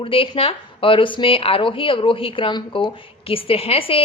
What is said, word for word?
देखना और उसमें आरोही अवरोही क्रम को किस तरह से